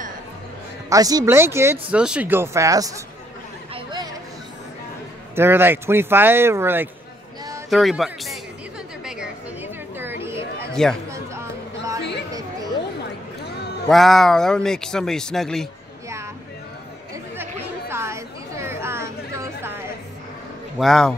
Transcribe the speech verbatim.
I see blankets. Those should go fast. I wish. They're like twenty-five or like no, thirty bucks. These ones are bigger. So these are thirty. And yeah. These ones on the bottom are fifty. Oh my god. Wow, that would make somebody snuggly. Yeah. This is a queen size. These are um, go size. Wow.